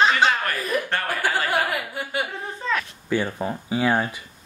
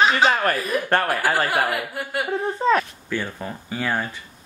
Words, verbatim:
Do that way. That way. I like that way. What is that? Beautiful. And